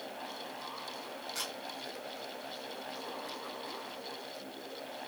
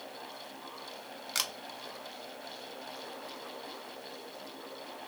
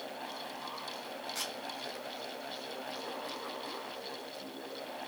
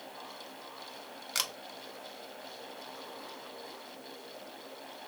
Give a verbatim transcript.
(no speech)